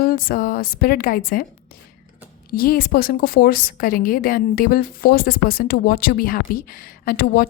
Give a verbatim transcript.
spirit guides हैं, ये इस पर्सन को फोर्स करेंगे, then they will force this person to watch you be happy and to watch